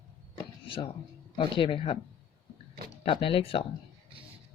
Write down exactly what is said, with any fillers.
สองโอเคไหมครับดับในเลขสอง